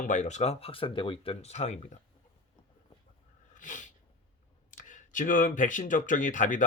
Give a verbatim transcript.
바이러스가 확산되고 있던 상황입니다. 지금 백신 접종이 답이다